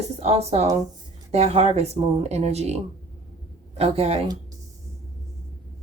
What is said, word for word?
This is also that harvest moon energy. Okay.